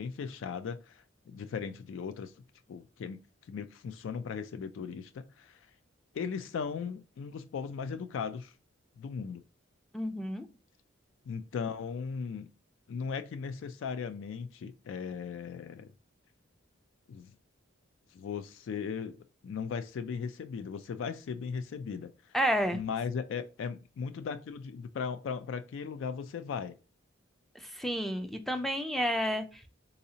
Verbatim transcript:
bem fechada, diferente de outras, tipo, que, que meio que funcionam para receber turista. Eles são um dos povos mais educados do mundo. Uhum. Então, não é que necessariamente é, você não vai ser bem recebida. Você vai ser bem recebida. É, Mas é, é é muito daquilo de para que lugar você vai. sim, e também é.